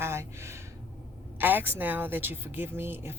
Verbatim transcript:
I ask now that you forgive me if